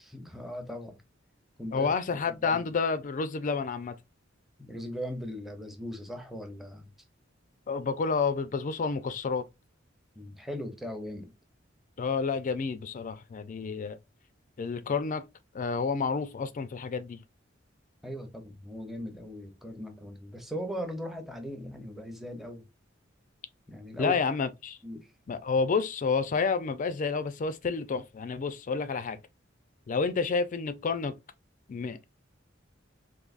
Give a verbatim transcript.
اه طبعا. هو قنبله. احسن حد عنده ده بالرز بلبن عامه. رز بلبن بالبسبوسه صح ولا؟ باكلها بالبسبوسه والمكسرات. حلو بتاعه جامد. اه لا جميل بصراحه يعني. الكرنك آه، هو معروف اصلا في الحاجات دي. ايوه طبعا هو جامد قوي الكرنك وال- بس هو برضه راحت عليه يعني مبقاش زي الاول. يعني لا الاول. يا عم مفيش. ما- هو بص هو صحيح ما بقاش زي الاول بس هو ستيل تحفه يعني. بص اقول لك على حاجه. لو انت شايف ان الكرنك م...